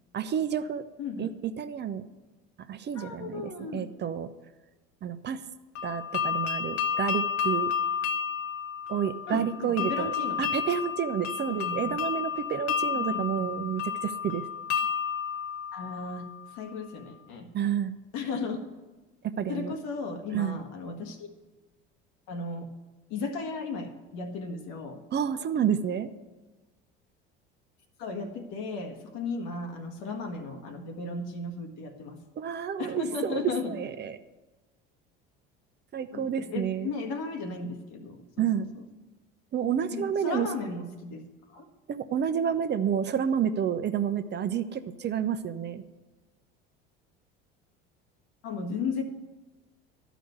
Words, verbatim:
アヒージョ風、うん、イタリアン、アヒージョじゃないですね。えっと、あのパスタとかでもあるガーリックオイル、ガーリックオイルと、あ、ペペロンチーノです。そうです。枝豆のペペロンチーノとかもうめちゃくちゃ好きです。ああ、最高ですよね。あのやっぱりそれこそ今、あの私あの居酒屋今やってるんですよ。ああ、そうなんですね。そうやってて、そこに今あのそら豆のあのペペロンチーノ風ってやってます。わあ、美味しそうですね。最高ですね。ね、枝豆じゃないんですけど。そうそうそう。もう同じ豆でも。そら豆も好きですか？でも同じ豆でもそら豆と枝豆って味結構違いますよね。あ、もう全然